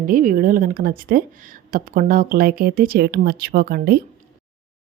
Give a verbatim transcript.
వీడియోలు కనుక నచ్చితే తప్పకుండా ఒక లైక్ అయితే చేయటం మర్చిపోకండి.